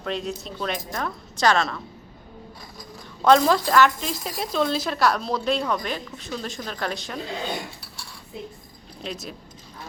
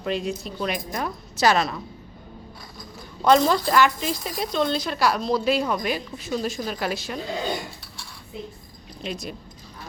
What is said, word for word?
তারপরে এই যে চিকুন একটা চার আনা, অলমোস্ট আটত্রিশ থেকে চল্লিশের মধ্যেই হবে। খুব সুন্দর সুন্দর কালেকশন। এই যে